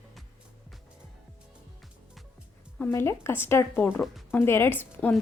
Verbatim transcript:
ಆಮೇಲೆ custard powder ಒಂದು ಎರಡು ಸ್ಪೂ ಒಂದು